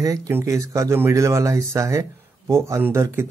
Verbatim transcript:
है क्योंकि इसका जो मिडिल वाला हिस्सा है वो अंदर की